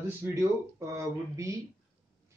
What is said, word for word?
This video uh, would be